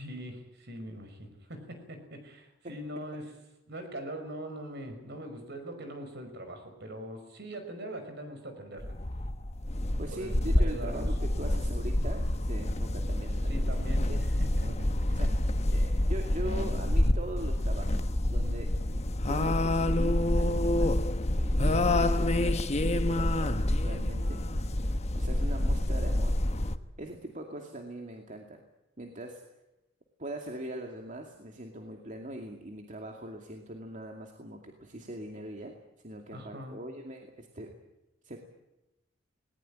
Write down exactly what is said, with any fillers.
Sí, sí, me imagino. Sí, no es, no el calor, no, no me, no me gustó, es lo que no me gustó del trabajo, pero sí atender a la gente me gusta atenderla. Pues sí, de hecho el trabajo que tú haces ahorita se nota también. Sí, también. Yo, yo, a mí todos los trabajos donde... Hallo, hört mich jemand? O sea, es una muestra de amor. Ese tipo de cosas a mí me encanta. Mientras pueda servir a los demás, me siento muy pleno y, y mi trabajo lo siento no nada más como que pues hice dinero y ya, sino que aparte, óyeme, este, se